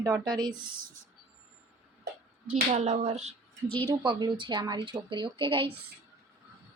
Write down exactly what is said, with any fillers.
Daughter is jeera lover. જીરું પગલું છે આ મારી છોકરી. Okay guys.